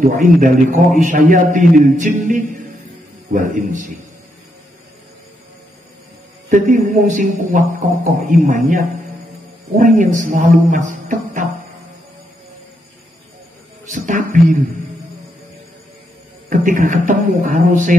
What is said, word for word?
inda liqa'i syayatinil jinni wal insi. Jadi wong sing kuat kokoh imannya, orang yang selalu masih tetap stabil ketika ketemu karo